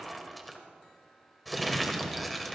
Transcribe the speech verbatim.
(no speech)